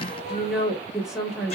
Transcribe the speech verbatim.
You know, it's sometimes